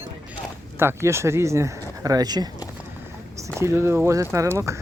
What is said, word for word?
Так, є ще різні речі. Ось такі люди вивозять на ринок.